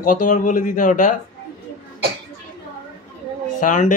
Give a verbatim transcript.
কতবার বলে দিতে ওটা সানডে